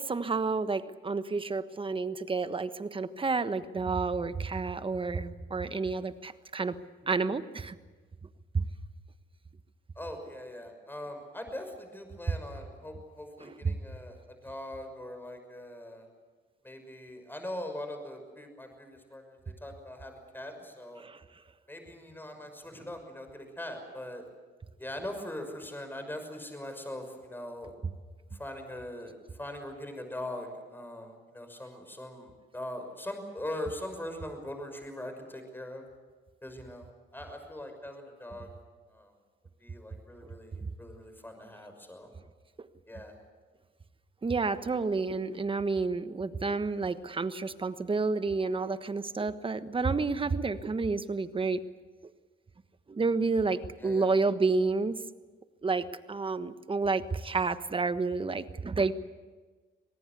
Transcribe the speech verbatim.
somehow like on the future planning to get like some kind of pet, like dog or cat or or any other pet kind of animal? Oh yeah, yeah. Um, I definitely do plan on hope hopefully getting a, a dog or like uh maybe I know a lot of the pre- my previous partners they talked about having cats, so maybe you know I might switch it up, you know, get a cat. But yeah, I know for for certain I definitely see myself, you know, finding a finding or getting a dog. Um, you know, some some dog, some or some version of a golden retriever I can take care of because you know I, I feel like having a dog um, would be like really really really really fun to have. So yeah, Yeah, totally. And and I mean, with them like comes responsibility and all that kind of stuff. But but I mean, having their company is really great. They're really like yeah, yeah. loyal beings, like um, unlike cats that are really like they